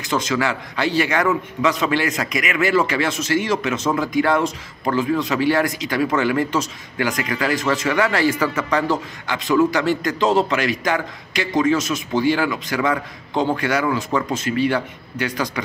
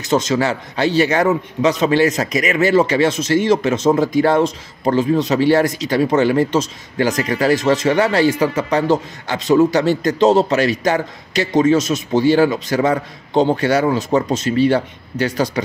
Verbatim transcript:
extorsionar. Ahí llegaron más familiares a querer ver lo que había sucedido, pero son retirados por los mismos familiares y también por elementos de la Secretaría de Seguridad Ciudadana, y están tapando absolutamente todo para evitar que curiosos pudieran observar cómo quedaron los cuerpos sin vida de estas personas.